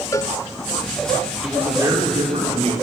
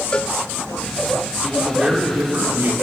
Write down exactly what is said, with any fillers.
Very different from me.